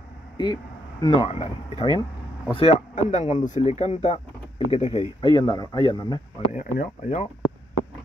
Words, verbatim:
y no andan, ¿está bien? O sea, andan cuando se le canta el que te quede. Ahí andaron, ahí andan, ¿ves? Ahí, ahí, ahí, ahí.